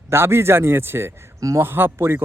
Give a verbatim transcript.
দাবি জানিয়েছে মহাপরিকল্পনা